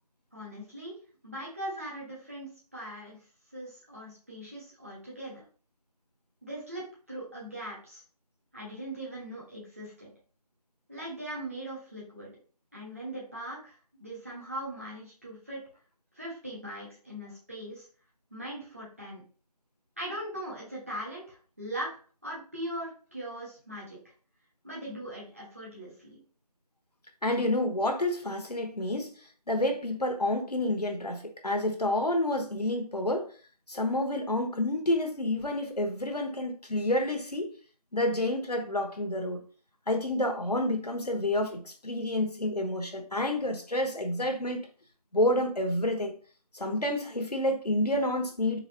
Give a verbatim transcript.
Honestly, bikers are a different species or species altogether. They slip through a gaps I didn't even know existed, like they are made of liquid. And when they park, they somehow manage to fit fifty bikes in a space meant for ten. I don't know, it's a talent, luck, or pure chaos magic, but they do it effortlessly. And you know what else fascinates me is the way people honk in Indian traffic, as if the horn was healing power. Somehow will honk continuously, even if everyone can clearly see the giant truck blocking the road. I think the horn becomes a way of experiencing emotion, anger, stress, excitement, boredom, everything. Sometimes I feel like Indian horns need